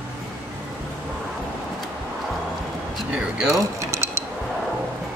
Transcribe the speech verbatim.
There we go.